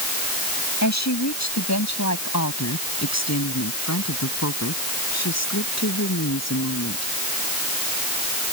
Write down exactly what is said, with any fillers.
As she reached the bench-like altar extending in front of the pulpit, she slipped to her knees a moment.